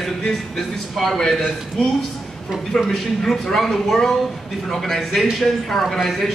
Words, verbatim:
So this, there's this part where there's moves from different mission groups around the world, different organizations, para organizations.